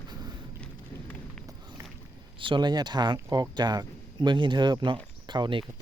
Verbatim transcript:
ส่วนระยะทางออกจากเมืองหินเทิบเนาะเข้านี่